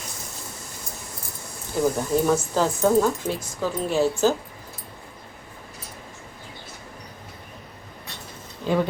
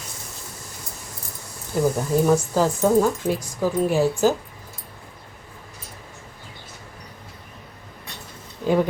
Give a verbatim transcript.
हे बघा, हे मस्त असं ना मिक्स करून घ्यायचं. हे बघा,